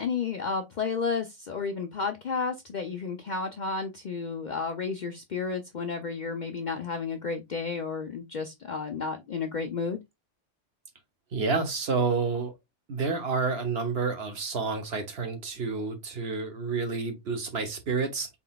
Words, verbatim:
any uh, playlists or even podcast that you can count on to uh, raise your spirits whenever you're maybe not having a great day or just uh, not in a great mood? Yeah, so there are a number of songs I turn to to really boost my spirits.